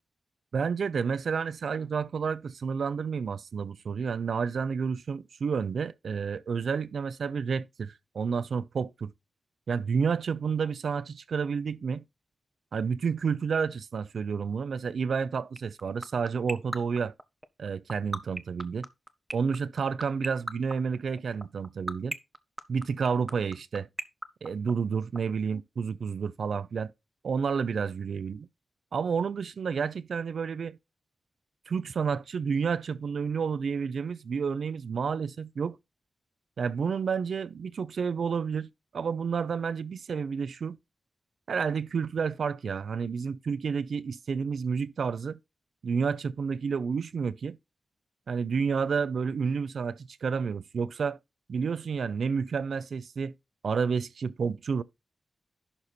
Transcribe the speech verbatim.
Bence de mesela hani sadece rock olarak da sınırlandırmayayım aslında bu soruyu. Yani nacizane görüşüm şu yönde. E, özellikle mesela bir raptir. Ondan sonra poptur. Yani dünya çapında bir sanatçı çıkarabildik mi? Hani bütün kültürler açısından söylüyorum bunu. Mesela İbrahim Tatlıses vardı. Sadece Orta Doğu'ya e, kendini tanıtabildi. Onun dışında Tarkan biraz Güney Amerika'ya kendini tanıtabildi. Bir tık Avrupa'ya işte. E, Durudur, ne bileyim, Kuzu Kuzudur falan filan. Onlarla biraz yürüyebildi. Ama onun dışında gerçekten hani böyle bir Türk sanatçı dünya çapında ünlü oldu diyebileceğimiz bir örneğimiz maalesef yok. Yani bunun bence birçok sebebi olabilir. Ama bunlardan bence bir sebebi de şu. Herhalde kültürel fark ya. Hani bizim Türkiye'deki istediğimiz müzik tarzı dünya çapındakiyle uyuşmuyor ki. Yani dünyada böyle ünlü bir sanatçı çıkaramıyoruz. Yoksa biliyorsun yani ne mükemmel sesli arabeskçi, popçu